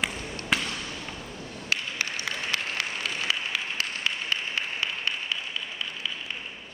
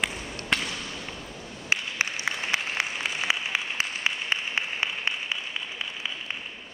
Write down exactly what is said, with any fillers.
(no speech)